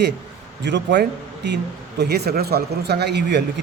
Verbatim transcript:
Zero point तीन. तो हे सगळं सॉल्व करून सांगा. ई व्ही व्हॅल्यू किती